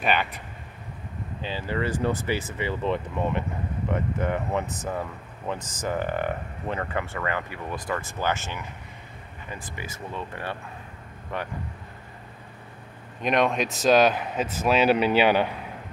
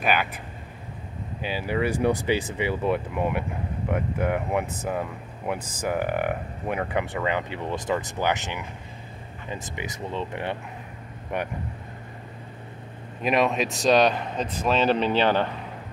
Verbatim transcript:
packed, and there is no space available at the moment. But uh, once um, once uh, winter comes around, people will start splashing, and space will open up. But you know, it's uh, it's land of manana.